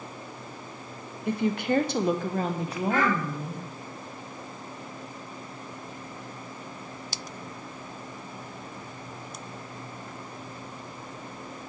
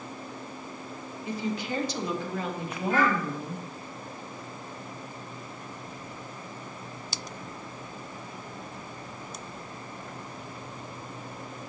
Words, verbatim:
If you care to look around the drawing room,